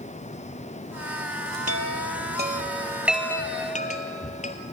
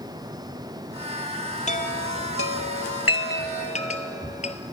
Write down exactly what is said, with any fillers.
(no speech)